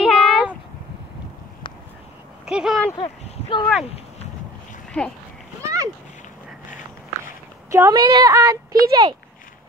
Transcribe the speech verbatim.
We have. Okay, come on, let's go run. Okay. Come on. Do you want me to, uh, P J?